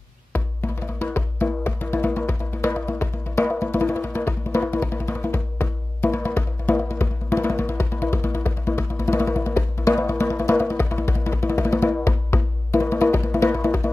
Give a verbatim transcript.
(no speech)